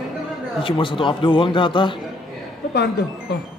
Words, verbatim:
Ini cuma satu up doang, Tata. Apaan tuh? Oh.